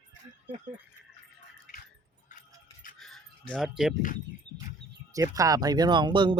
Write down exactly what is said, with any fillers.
เดี๋ยวเจ็บเจ็บภาพให้พี่น้องเบิ่ง